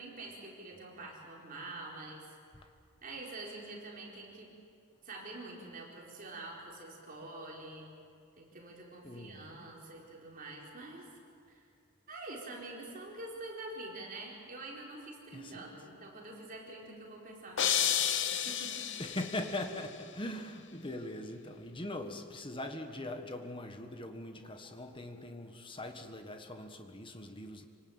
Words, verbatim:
Nem penso que eu queria ter um parto normal, mas é isso, hoje em dia também tem que saber muito, né? O profissional que você escolhe, tem que ter muita confiança e tudo mais, mas é isso, amigos, são questões da vida, né? Eu ainda não fiz trinta anos, então quando eu fizer trinta eu vou pensar Beleza, então. E de novo, se precisar de, de, de alguma ajuda, de alguma indicação, tem, tem uns sites legais falando sobre isso, uns livros